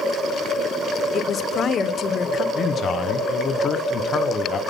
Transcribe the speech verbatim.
It was prior to her coming. In time, it would drift internally up